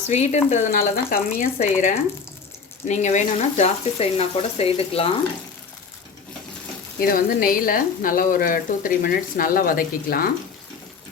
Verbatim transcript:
ஸ்வீட்டுன்றதுனால தான் கம்மியாக செய்கிறேன். நீங்கள் வேணும்னா ஜாஸ்தி செய்யணுன்னா கூட செய்துக்கலாம். இதை வந்து நெய்யில் நல்லா ஒரு டூ த்ரீ மினிட்ஸ் நல்லா வதக்கிக்கலாம்.